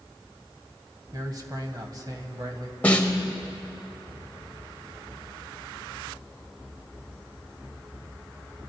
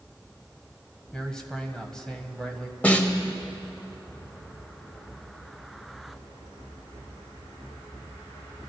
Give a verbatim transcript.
Mary sprang up, saying brightly,